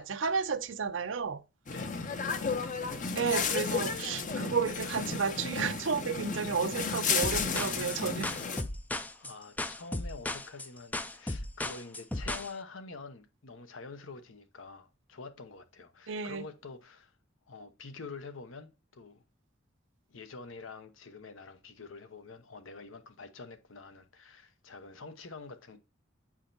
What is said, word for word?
같이 하면서 치잖아요. 나한테 오라고 해라. 네, 그래서 그거 이렇게 같이 맞추기가 처음에 굉장히 어색하고 어렵더라고요, 저는. 아, 처음에 어색하지만 그걸 이제 체화하면 너무 자연스러워지니까 좋았던 것 같아요. 네. 그런 걸 또 어, 비교를 해보면 또 예전이랑 지금의 나랑 비교를 해보면 어, 내가 이만큼 발전했구나 하는 작은 성취감 같은